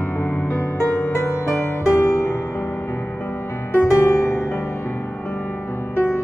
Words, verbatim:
(no speech)